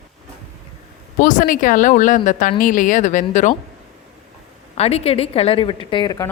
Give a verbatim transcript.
பூசணிக்காயில் உள்ள அந்த தண்ணியிலேயே அது வெந்துடும். அடிக்கடி கிளறி விட்டுட்டே இருக்கணும்.